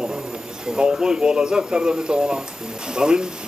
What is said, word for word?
آقای بالازر کرده میتوانم زمین